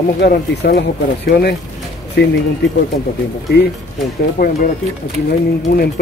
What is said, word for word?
Vamos a garantizar las operaciones sin ningún tipo de contratiempo. Y como ustedes pueden ver aquí, aquí no hay ninguna empresa